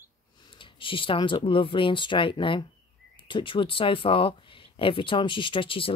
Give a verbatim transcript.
She stands up lovely and straight now. Touch wood so far. Every time she stretches her